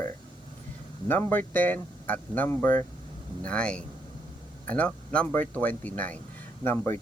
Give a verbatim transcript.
Number ten at number nine. Ano? Number twenty-nine. Number